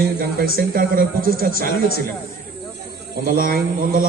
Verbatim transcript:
গানটাই সেন্টার করার প্রচেষ্টা চালিয়েছিলেন। On the line, on the line.